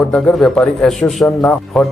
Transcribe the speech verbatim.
વડનગર વેપારી એસોસિએશનના